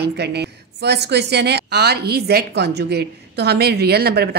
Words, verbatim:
करने। First question है R E Z conjugate, तो हमें रियल नंबर बता